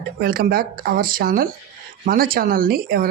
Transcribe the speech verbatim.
Welcome back our channel. మన ఛానల్ని ఎవరు